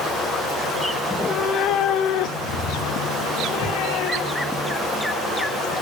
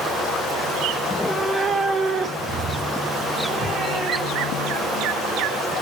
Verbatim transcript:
(no speech)